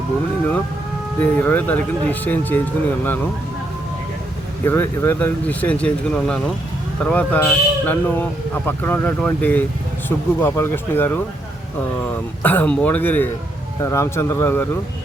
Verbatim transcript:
భూమి నేను ఇరవై తారీఖున రిజిస్ట్రేషన్ చేయించుకుని ఉన్నాను ఇరవై ఇరవై తారీఖున రిజిస్ట్రేషన్ చేయించుకుని ఉన్నాను తర్వాత నన్ను ఆ పక్కన ఉన్నటువంటి సుగ్గు గోపాలకృష్ణ గారు, భువనగిరి రామచంద్రరావు గారు,